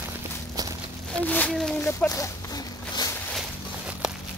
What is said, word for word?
Ay, me quedan en la pata.